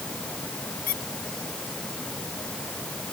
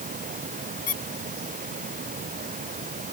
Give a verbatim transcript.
(no speech)